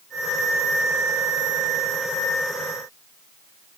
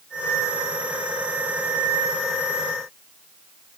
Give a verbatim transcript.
(no speech)